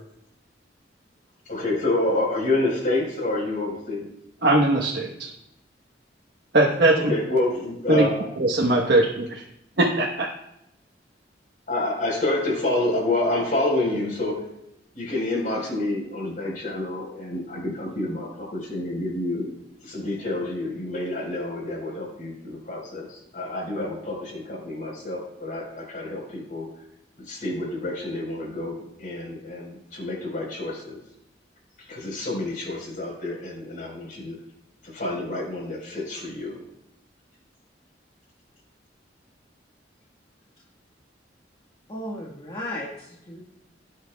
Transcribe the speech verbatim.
Okay, so are you in the States or are you overseas? I'm in the States. That, that's okay, well, uh, this is my passion. I started to follow, well, I'm following you, so you can inbox me on the back channel and I can talk to you about publishing and give you some details you, you may not know, and that will help you through the process. I, I do have a publishing company myself, but I, I try to help people see what direction they want to go in and to make the right choices. Because there's so many choices out there, and, and I want you to, to find the right one that fits for you. All right.